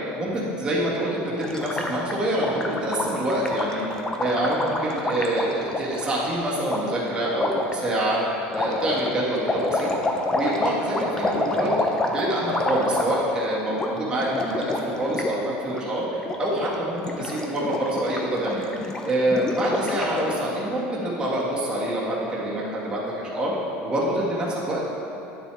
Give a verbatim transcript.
ممكن زي ما أنت قُلت أنت بتدّي لنفسك مهام صغيرة، ممكن تقسّم الوقت يعني آآ عارف ممكن آآ ت ساعتين مثلًا مذاكرة أو ساعة آآ تعمل جدول كده بسيط ويطلع زي ما أنت بتقول بعيد عنك خالص، سواء موجود معاك في التليفون خالص أو معاك في الإشعار أو حتى ممكن تسيبه برّه خالص وأي أوضة تانية. آآ بعد ساعة أو ساعتين ممكن تطلع بقى تبُص عليه لو حد كلمك، حد بعت لك إشعار، وبرضه تدّي لنفسك وقت